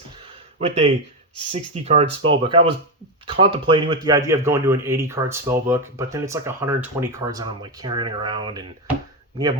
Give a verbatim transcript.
with a sixty card spellbook. I was contemplating with the idea of going to an eighty card spellbook, but then it's like one hundred twenty cards that I'm like carrying around, and when you have